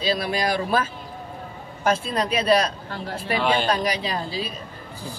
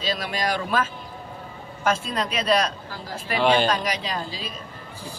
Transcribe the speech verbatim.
Yang namanya rumah pasti nanti ada stepnya, oh, iya. tangganya. Jadi